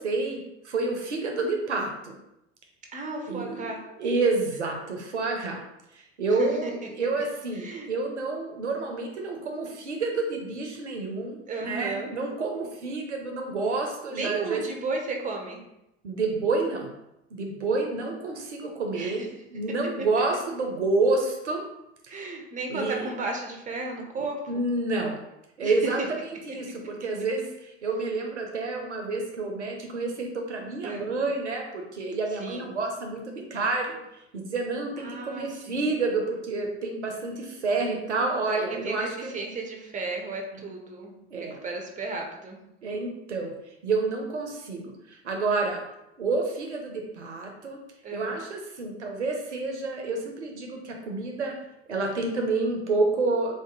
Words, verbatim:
gostei foi o fígado de pato. Ah, o foie gras. Exato, o foie gras. Eu, eu assim, eu não, normalmente não como fígado de bicho nenhum, uhum. né? Não como fígado, não gosto. Nem já, já... de boi você come? De boi não. De boi não consigo comer, não gosto do gosto. Nem quando e... é com taxa de ferro no corpo? Não, é exatamente isso, porque às vezes eu me lembro até uma vez que o médico receitou para minha é. mãe, né? Porque, e a minha Sim. mãe não gosta muito de carne. E dizer, não, tem que ah, comer fígado, porque tem bastante ferro e tal. Olha, e tem deficiência que... de ferro, é tudo. É. Recupera super rápido. É, então. E eu não consigo. Agora, o fígado de pato, é. eu acho assim, talvez seja... Eu sempre digo que a comida, ela tem também um pouco...